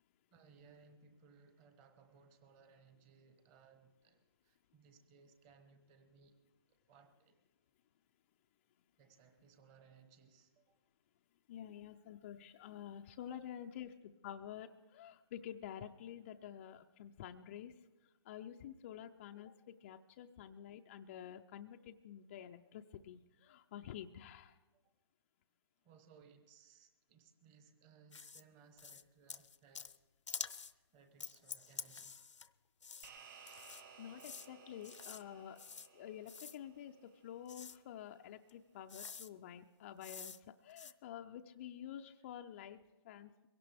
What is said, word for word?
Uh, hearing people uh, talk about solar energy uh, these days, can you tell me what exactly solar energy is? Yeah, yeah, Santosh. Uh, solar energy is the power we get directly that uh, from sun rays. Uh, using solar panels, we capture sunlight and uh, convert it into electricity or heat. Also, it's it's this uh, same as electric elect- electric so- energy. Not exactly. Uh, electric energy is the flow of uh, electric power through wine, uh, wires, uh, which we use for light, fans,